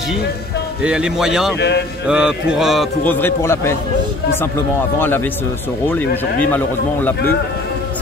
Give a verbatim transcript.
Et elle est moyen euh, pour, euh, pour œuvrer pour la paix, tout simplement. Avant, elle avait ce, ce rôle et aujourd'hui, malheureusement, on ne l'a plus.